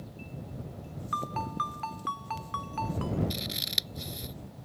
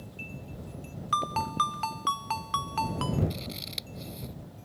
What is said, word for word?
(no speech)